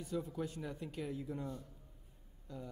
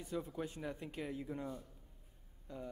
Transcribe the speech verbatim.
So I have a question that I think uh, you're gonna